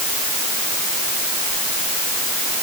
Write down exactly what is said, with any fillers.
(no speech)